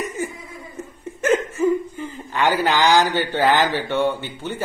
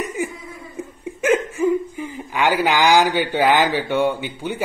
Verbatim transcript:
ఆయనకి నాన్న పెట్టు ఆయన పెట్టు నీ పులి